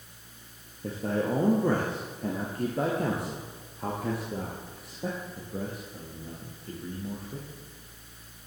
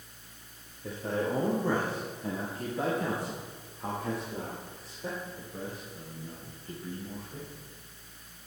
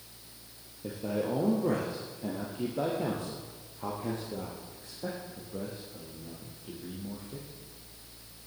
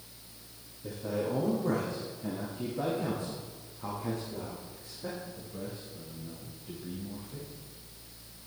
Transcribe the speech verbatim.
If thy own breast cannot keep thy counsel, how canst thou expect the breast of another to be more fit?